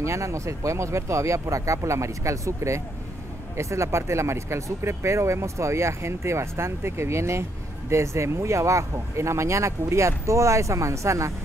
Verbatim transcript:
Mañana no sé, podemos ver todavía por acá por la Mariscal Sucre. Esta es la parte de la Mariscal Sucre, pero vemos todavía gente bastante que viene desde muy abajo. En la mañana cubría toda esa manzana